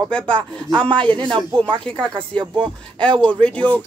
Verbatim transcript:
Obeba ama ye ne na bo makenka kase bo e wo radio